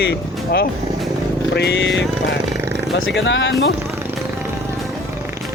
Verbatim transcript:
Oh, free pass. Masiganahan mo?